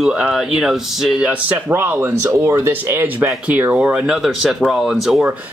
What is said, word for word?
uh, you know, Seth Rollins or this Edge back here or another Seth Rollins or